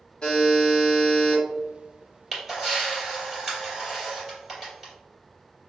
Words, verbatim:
(no speech)